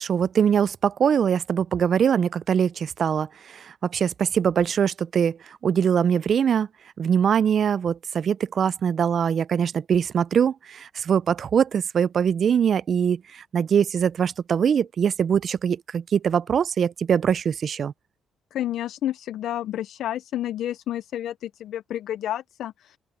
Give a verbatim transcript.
Шо, вот ты меня успокоила, я с тобой поговорила, мне как-то легче стало. Вообще, спасибо большое, что ты уделила мне время, внимание, вот советы классные дала. Я, конечно, пересмотрю свой подход и свое поведение, и надеюсь, из этого что-то выйдет. Если будут еще какие-то вопросы, я к тебе обращусь еще. Конечно, всегда обращайся. Надеюсь, мои советы тебе пригодятся.